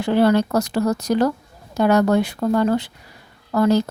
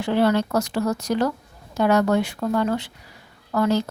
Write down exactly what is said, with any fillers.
আসলে অনেক কষ্ট হচ্ছিল, তারা বয়স্ক মানুষ, অনেক